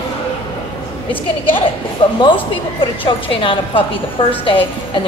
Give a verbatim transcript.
It's going to get it. But most people put a choke chain on a puppy the first day and